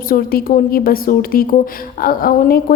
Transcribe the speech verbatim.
खूबसूरती को, उनकी बदसूरती को, उन्हें कोई